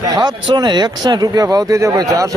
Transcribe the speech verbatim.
સાતસો ને એકસઠ રૂપિયા ભાવ થયો છે ભાઈ. ચારસો